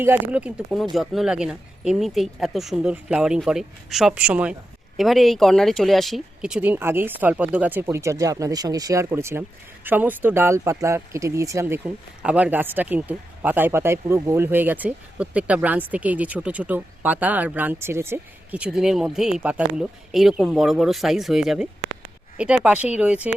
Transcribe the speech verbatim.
এই গাছগুলো কিন্তু কোনো যত্ন লাগে না, এমনিতেই এত সুন্দর ফ্লাওয়ারিং করে সব সময়। এবারে এই কর্নারে চলে আসি। কিছুদিন আগেই স্থলপদ্ম গাছের পরিচর্যা আপনাদের সঙ্গে শেয়ার করেছিলাম। সমস্ত ডাল পাতা কেটে দিয়েছিলাম। দেখুন আবার গাছটা কিন্তু পাতায় পাতায় পুরো গোল হয়ে গেছে। প্রত্যেকটা ব্রাঞ্চ থেকে এই যে ছোট ছোট পাতা আর ব্রাঞ্চ ছেড়েছে, কিছুদিনের মধ্যে এই পাতাগুলো এইরকম বড় বড় সাইজ হয়ে যাবে। এটার পাশেই রয়েছে